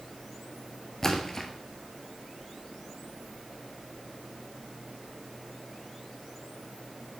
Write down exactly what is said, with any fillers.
(no speech)